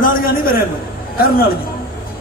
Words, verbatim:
नालियां नहीं मेरे एरन वाली